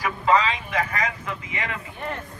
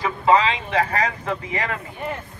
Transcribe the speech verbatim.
to bind the hands of the enemy. Yes.